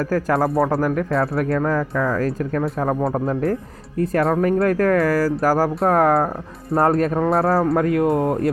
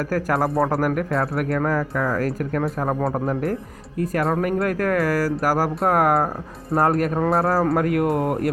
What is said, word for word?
అయితే చాలా బాగుంటుందండి. ఫ్యాక్టరీకైనా ఇంచులకైనా చాలా బాగుంటుందండి. ఈ సరౌండింగ్లో అయితే దాదాపుగా నాలుగు ఎకరాలన్నర మరియు